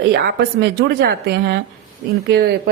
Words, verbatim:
आपस में जुड़ जाते हैं। इनके